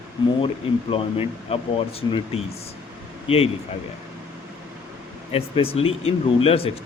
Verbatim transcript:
more employment opportunities, यही लिखा गया है, स्पेशली इन रूरल